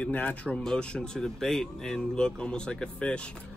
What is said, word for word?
natural motion to the bait and look almost like a fish.